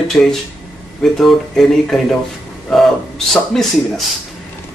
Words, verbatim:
heritage without any kind of uh, submissiveness.